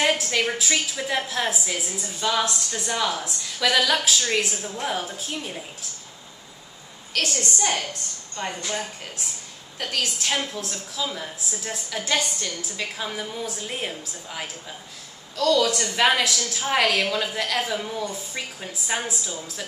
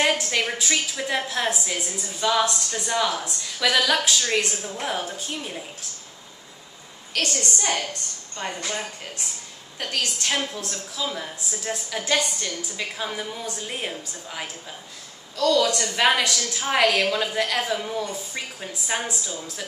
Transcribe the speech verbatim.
Instead, they retreat with their purses into vast bazaars, where the luxuries of the world accumulate. It is said, by the workers, that these temples of commerce are, des are destined to become the mausoleums of Aydaba, or to vanish entirely in one of the ever more frequent sandstorms that